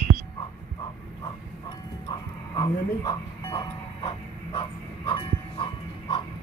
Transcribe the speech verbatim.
You hear me?